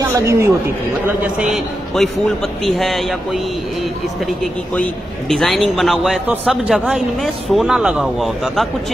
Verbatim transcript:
लगी हुई होती थी, मतलब जैसे कोई फूल पत्ती है या कोई इस तरीके की कोई डिजाइनिंग बना हुआ है तो सब जगह इनमें सोना लगा हुआ होता था। कुछ